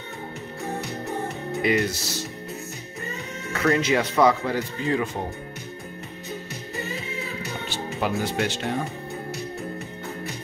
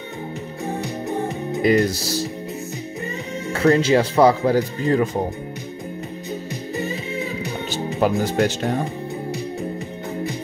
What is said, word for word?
is cringy as fuck, but it's beautiful. I'll just button this bitch down.